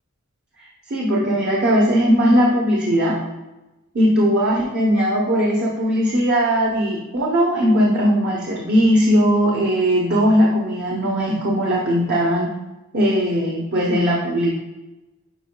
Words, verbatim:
Sí, porque mira que a veces es más la publicidad y tú vas engañado por esa publicidad y uno, encuentras un mal servicio, eh, dos, la comida no es como la pintaban eh, pues en la publicidad.